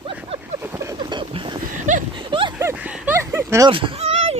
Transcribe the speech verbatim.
Ay,